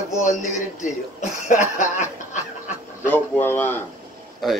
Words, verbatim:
Boy, nigga, to tell. Dope boy line. Hey.